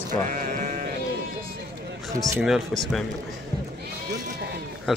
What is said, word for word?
خمسين ألف وسبعمية.